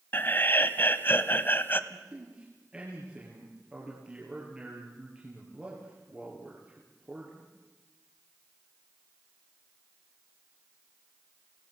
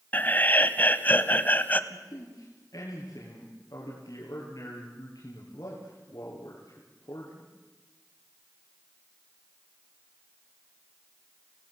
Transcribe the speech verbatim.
Anything out of the ordinary routine of life while worth reporting.